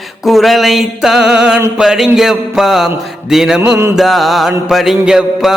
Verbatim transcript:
குறளைத்தான் படிங்கப்பா, தினமும் தான் படிங்கப்பா.